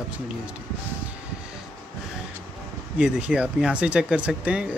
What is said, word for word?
अपनी जीएसटी। ये देखिए आप यहाँ से चेक कर सकते हैं।